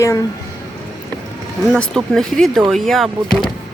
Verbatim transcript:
в наступних відео я буду